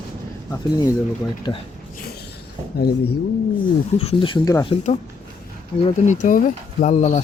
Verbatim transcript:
Apple নিয়ে যাবো কয়েকটা। আগে দেখি, ও খুব সুন্দর সুন্দর আপেল, তো এগুলো তো নিতে হবে। লাল লাল